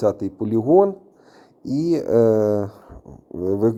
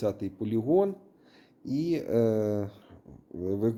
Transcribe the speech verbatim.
п'ятий полігон і е,